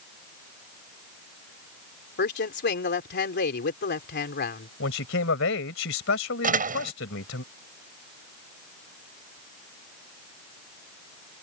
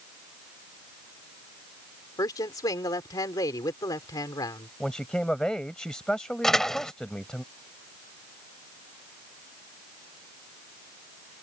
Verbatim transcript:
First gent swing the left-hand lady with the left hand round. When she came of age, she specially requested me to...